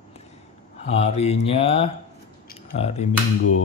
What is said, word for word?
Harinya hari Minggu.